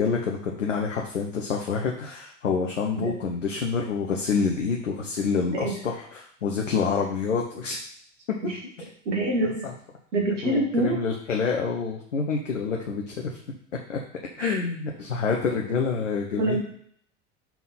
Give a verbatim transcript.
يلا كانوا كاتبين عليه حرفيا تسعة في واحد. هو شامبو وكونديشنر وغسيل للإيد وغسيل ايوه للأسطح وزيت للعربيات ده ايه ده؟ تسعة في واحد. ده بيتشرب وكريم كده؟ للحلاقة وممكن أقول لك ما بيتشرب في حياة الرجالة ولا جميل.